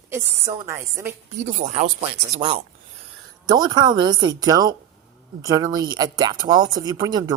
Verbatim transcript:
It's so nice. They make beautiful houseplants as well. The only problem is they don't generally adapt well, so if you bring them